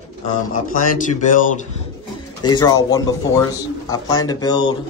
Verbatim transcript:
Um, I plan to build, these are all one befores. I plan to build